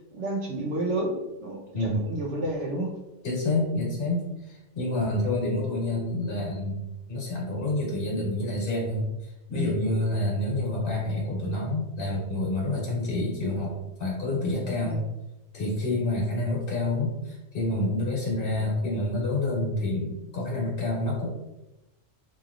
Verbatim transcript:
đang chuẩn bị mới lớn. Đó, Ừ. chắc cũng nhiều vấn đề đúng không? Chính xác, chính xác. Nhưng mà theo quan điểm của tôi nha, là nó sẽ ảnh hưởng rất nhiều từ gia đình với lại gen nữa. Ví dụ như là nếu như mà ba mẹ của tụi nó là một người mà rất là chăm chỉ, chịu học và có đức tự giác cao, thì khi mà khả năng rất cao á, khi mà một đứa bé sinh ra, khi mà nó lớn lên thì có khả năng rất cao nó cũng